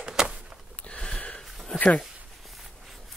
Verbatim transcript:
Okay.